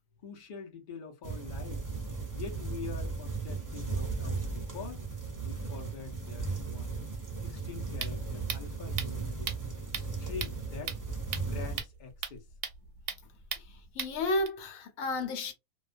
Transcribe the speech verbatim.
crucial detail of our life, yet we are constantly brought up because we forget their one distinct character, alphanumeric string that grants access. Yep, and the sh-